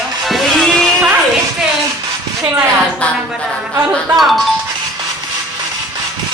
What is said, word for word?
ฮะเอ็กเจเพลงอะไรอ่ะเออถูกต้อง